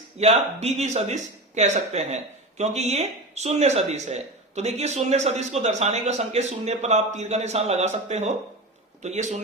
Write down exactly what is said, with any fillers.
या द्विघी सदिश कह सकते हैं, क्योंकि ये शून्य सदिश है। तो देखिए शून्य सदिश को दर्शाने का संकेत शून्य पर आप तीर का निशान लगा सकते हो। तो ये शून्य